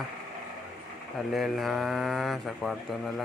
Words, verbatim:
Halil ha, sa kwarto na lang.